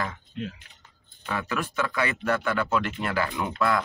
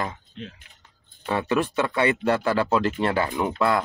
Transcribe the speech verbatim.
Iya. Nah, terus terkait data dapodiknya Danu, Pak.